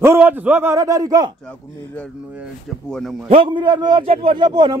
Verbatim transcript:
Doro wati zwaka radari ka. Takumirira rino chapuwa na mwana. Takumirira rino chapuwa chapuwa na